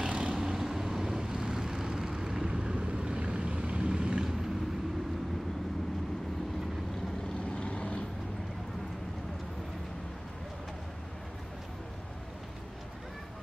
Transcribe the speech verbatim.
(no speech)